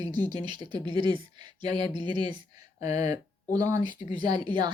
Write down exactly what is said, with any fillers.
bilgiyi genişletebiliriz, yayabiliriz. Ee, olağanüstü güzel ilahi